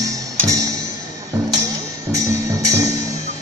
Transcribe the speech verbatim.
(no speech)